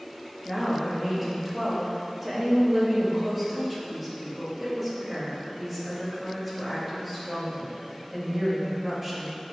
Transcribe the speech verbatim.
Now, in eighteen twelve, to anyone living in close touch with these people it was apparent that these undercurrents were acting strongly, and nearing eruption.